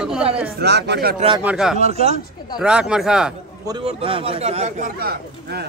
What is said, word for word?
truck मार्का truck मार्का truck मार्का परिवर्तन मार्का truck मार्का